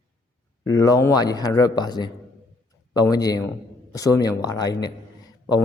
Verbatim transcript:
လုံးဝကြီး one hundred percent ပတ်ဝန်းကျင်ကိုအဆိုးမြင်ဝါဒကြီးနဲ့